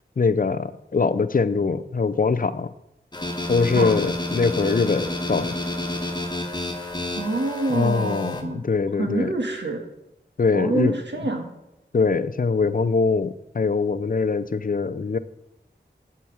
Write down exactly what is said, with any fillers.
那个老的建筑，还有广场，它都是那会儿日本造的。哦，哦，对对看日对式，对，哦，原来是日这样。对，像伪皇宫，还有我们那儿的就是